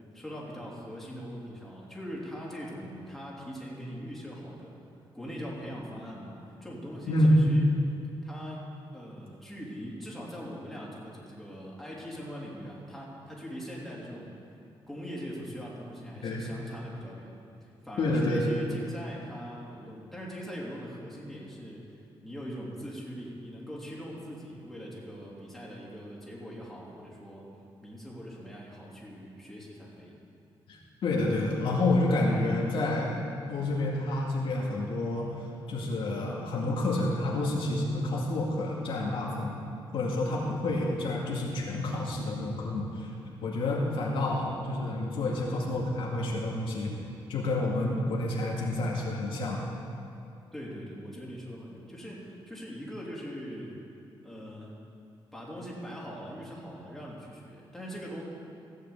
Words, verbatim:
说到比较核心的问题上，就是他这种他提前给你预设好的，国内叫培养方案嘛，这种东西其实它呃距离至少在我们俩这个这个 I T 相关领域啊，它它距离现在的这种工业界所需要的东西还是相差的比较远。反而是这些竞赛它有，但是竞赛有用的核心点是，你有一种自驱力，你能够驱动自己为了这个比赛的一个结果也好，或者说名次或者什么样也好，去学习才可以。对的，对的。然后我就感觉在欧这边，它这边很多就是很多课程，它都是其实 coursework 占大部分，或者说它不会有这样就是全考试的这种科目。我觉得反倒就是你做一些 coursework， 它会学的东西，就跟我们国内参加竞赛是很像的。对对对，我觉得你说的很对，就是就是一个就是呃把东西摆好了，预设好了，让你去学，但是这个东